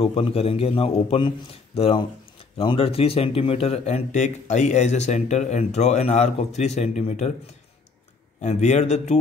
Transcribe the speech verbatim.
Open करेंगे। Now open the rounder three centimetre and take I as a centre and draw an arc of three centimetre and where the two